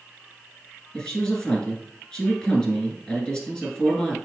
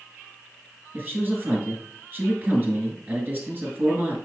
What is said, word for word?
If she was affronted, she would come to me at a distance of four miles.